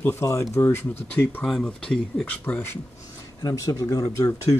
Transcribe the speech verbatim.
simplified version of the t prime of t expression. And I'm simply going to observe two